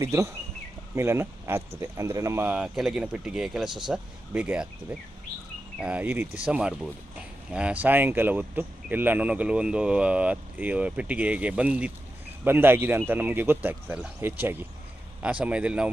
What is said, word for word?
ಇದ್ರೂ ಮಿಲನ ಆಗ್ತದೆ. ಅಂದರೆ ನಮ್ಮ ಕೆಳಗಿನ ಪೆಟ್ಟಿಗೆಯ ಕೆಲಸ ಸಹ ಬೇಗ ಆಗ್ತದೆ. ಈ ರೀತಿ ಸಹ ಮಾಡ್ಬೋದು. ಸಾಯಂಕಾಲ ಹೊತ್ತು ಎಲ್ಲ ನೊಣಗಳು ಒಂದು ಪೆಟ್ಟಿಗೆಗೆ ಬಂದಿ ಬಂದಾಗಿದೆ ಅಂತ ನಮಗೆ ಗೊತ್ತಾಗ್ತದಲ್ಲ ಹೆಚ್ಚಾಗಿ, ಆ ಸಮಯದಲ್ಲಿ ನಾವು